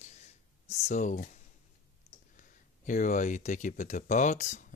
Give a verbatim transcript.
So here I take it apart